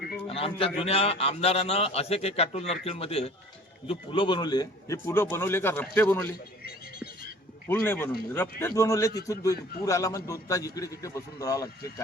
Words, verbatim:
आणि आमच्या जुन्या आमदारानं असे काही काटोल नरखेडमध्ये जो पुलं बनवले, हे पुलं बनवले का रपटे बनवले? पूल नाही बनवले, रपटेच बनवले. तिथून पूर आला म्हणजे दोन तास इकडे तिकडे बसून राहावं लागते.